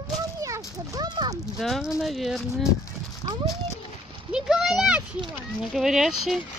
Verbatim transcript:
Место, да, мам? Да, наверное. А мы не, не говорящий он. Не говорящий?